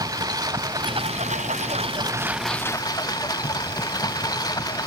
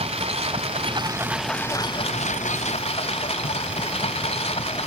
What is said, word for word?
(no speech)